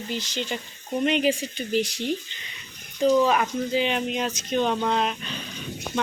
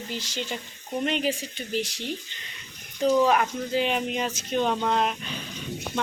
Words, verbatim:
বৃষ্টিটা কমে গেছে একটু বেশি। তো আপনাদের আমি আজকেও আমার